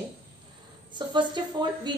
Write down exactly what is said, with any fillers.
So first of all, we